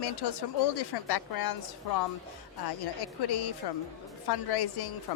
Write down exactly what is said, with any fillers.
Mentors from all different backgrounds, from uh, you know, equity, from fundraising, from